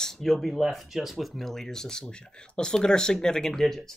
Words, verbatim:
you'll be left just with milliliters of solution. Let's look at our significant digits.